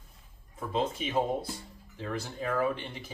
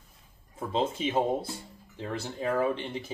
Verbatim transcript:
For both keyholes, there is an arrow to indicate